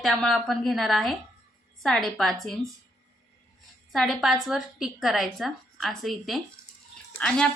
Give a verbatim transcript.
त्यामुळे आपण घेणार आहे साडेपाच इंच. साडेपाच वर टिक करायचं असं इथे. आणि